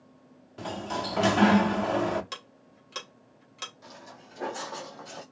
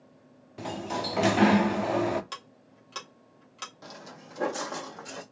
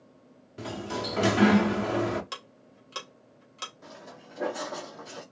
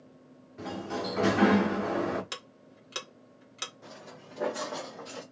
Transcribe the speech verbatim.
(no speech)